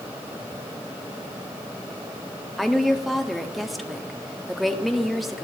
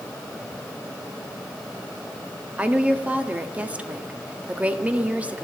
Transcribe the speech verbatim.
I knew your father at Guestwick a great many years ago.